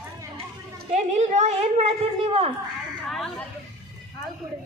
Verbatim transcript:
ಏ ನಿಲ್ರೋ, ಏನ್ ಮಾಡತ್ತೀರಿ ನೀವು?